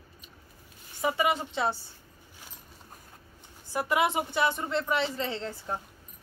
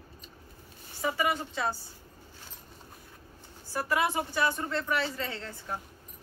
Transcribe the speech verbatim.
सत्रह सौ पचास सत्रह सौ पचास रुपये प्राइस रहेगा इसका।